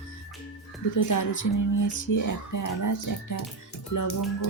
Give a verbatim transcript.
দুটো দারুচিনি নিয়েছি, একটা এলাচ, একটা লবঙ্গ,